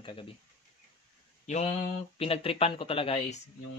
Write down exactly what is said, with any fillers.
kagabi. Yung pinagtripan ko talaga is yung